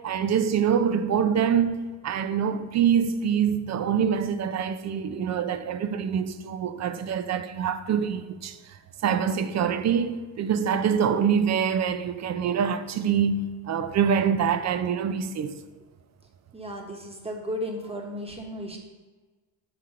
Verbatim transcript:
and just you know report them. And no, please, please, the only message that I feel you know that everybody needs to consider is that you have to reach cyber security, because that is the only way where you can you know actually uh, prevent that and you know be safe. Yeah, this is the good information we